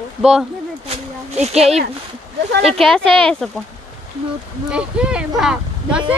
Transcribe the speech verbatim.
Vos. ¿Y qué, y, ¿y qué hace eso, pues? No, no. Es que, va, no sé.